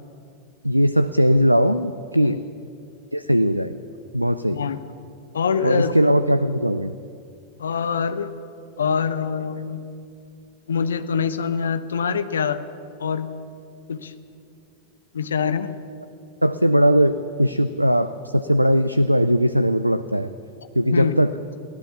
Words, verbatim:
ये सब चेंज लाओ कि ये सही हो जाएगा, बहुत सही है। और इसके अलावा क्या करना है? और और मुझे तो नहीं समझ में आया, तुम्हारे क्या और कुछ विचार हैं? सबसे बड़ा इशू सबसे बड़ा इशू तो एजुकेशन है, मुझको लगता है, क्योंकि जब तक